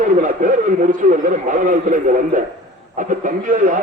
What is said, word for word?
தேர்தல் முடிச்சு ஒரு தடவை மழை காலத்துல இங்க வந்தேன். அப்ப தம்பியா